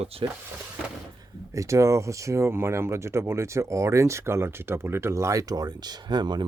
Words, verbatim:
হচ্ছে এটা হচ্ছে মানে আমরা যেটা বলেছি অরেঞ্জ কালার, যেটা বলি এটা লাইট অরেঞ্জ, হ্যাঁ মানে